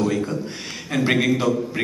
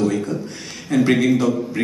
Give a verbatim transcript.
and bringing the